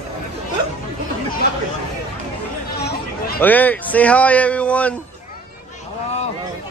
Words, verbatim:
Okay, say hi everyone.